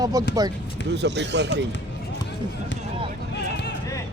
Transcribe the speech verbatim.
Kapag park? Doon sa pay parking.